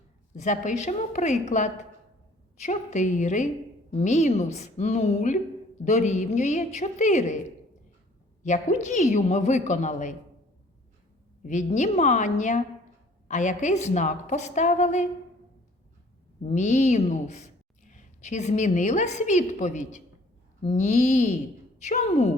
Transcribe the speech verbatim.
Запишемо приклад. чотири мінус нуль дорівнює чотири. Яку дію ми виконали? Віднімання. А який знак поставили? Мінус. Чи змінилась відповідь? Ні. Чому?